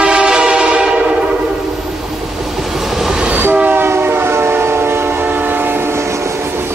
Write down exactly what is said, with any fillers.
(no speech)